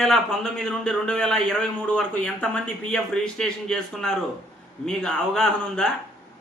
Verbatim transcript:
వేల పంతొమ్మిది నుండి రెండు వేల ఇరవై మూడు వరకు ఎంతమంది పిఎఫ్ రిజిస్ట్రేషన్ చేసుకున్నారు మీకు అవగాహన ఉందా?